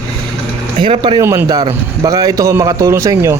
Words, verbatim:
hirap pa rin umandar. Baka ito ho makatulong sa inyo